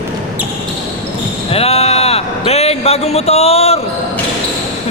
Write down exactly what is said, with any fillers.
Ayan na! Beng! Bagong motor!